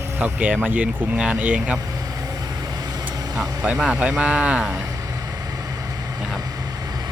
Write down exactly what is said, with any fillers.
เท่าแก่มายืนคุมงานเองครับถอยมาถอยมานะครับ